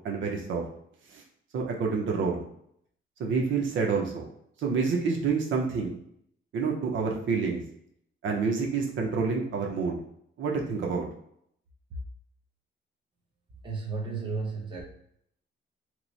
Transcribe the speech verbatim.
and very soft. So according to Rohr. So we feel sad also. So music is doing something, you know, to our feelings, and music is controlling our mood. What do you think about? Yes, what is reverse exact?